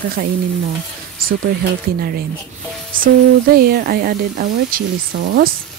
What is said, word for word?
kakainin mo, super healthy na rin. So there, I added our chili sauce.